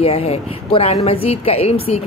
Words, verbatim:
किया है। कुरान मजीद का इल्म सीख